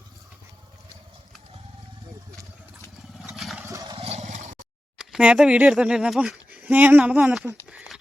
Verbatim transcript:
നേരത്തെ വീഡിയോ എടുത്തോണ്ടിരുന്നപ്പം ഞാൻ നടന്നു വന്നപ്പം